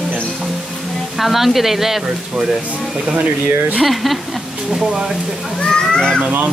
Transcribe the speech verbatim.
And how long do they live? For a tortoise, like a hundred years. Yeah, my mom.